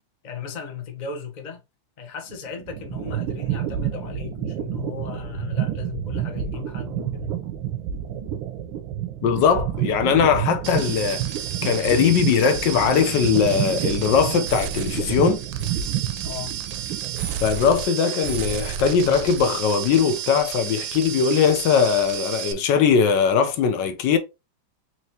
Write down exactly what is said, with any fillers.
يعني مثلا لما تتجوز وكده هيحسس عيلتك ان هم قادرين يعتمدوا عليك، مش ان هو لا لازم كل حاجه تجيب حد وكده. بالظبط. يعني انا حتى ال- كان قريبي بيركب، عارف ال- الرف بتاع التلفزيون. اه فالرف ده كان محتاج يتركب بخوابير وبتاع، فبيحكي لي بيقول لي لسه شاري رف من ايكيا